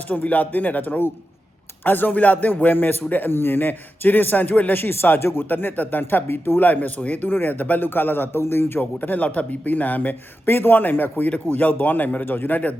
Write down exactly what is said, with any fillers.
Aston Villa အသင်းနဲ့ဒါကျွန်တော်တို့Aston Villa အသင်းဝယ်မယ်ဆိုတဲ့အမြင်နဲ့ Jadon Sancho ရဲ့လက်ရှိစာချုပ်ကိုတစ်နှစ်တန်ထပ်ပြီးတိုးလိုက်မယ်ဆိုရင်သူတို့နဲ့တပတ်လောက်ခါလာဆိုသုံးသိန်းကျော်ကိုတစ်နှစ်လောက်ထပ်ပြီးပေးနိုင်ရမယ်ပေးသွားနိုင်မယ်ခွေးတစ်ခုရောက်သွားနိုင်မယ်တော့ United